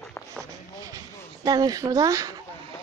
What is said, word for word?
Demir şurada.